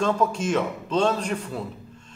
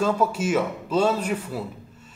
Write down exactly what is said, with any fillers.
campo aqui, ó, planos de fundo.